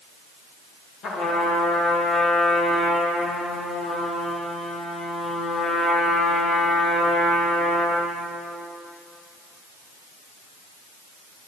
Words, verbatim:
(no speech)